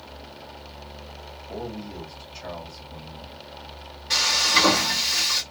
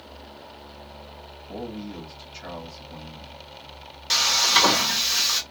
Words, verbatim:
Four wheels to Charles Green.